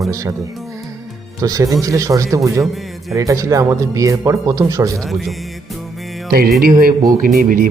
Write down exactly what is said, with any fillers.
আমাদের সাথে। তো সেদিন ছিল সরস্বতী পুজো, আর এটা ছিল আমাদের বিয়ের পর প্রথম সরস্বতী পুজো। তাই রেডি হয়ে বউকে নিয়ে বেরিয়ে